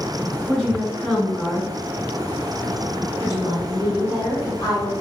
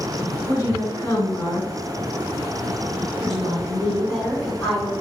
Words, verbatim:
Would you come, Garth? Would you like me to do better? I will.